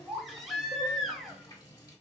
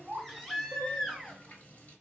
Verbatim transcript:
(no speech)